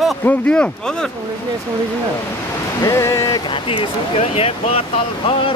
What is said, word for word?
Coke दियो हजुर घाँटी सुक्यो एक बोतल